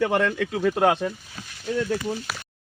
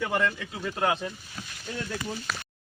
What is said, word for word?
দেখতে পারেন, একটু ভেতরে আসেন। এই যে দেখুন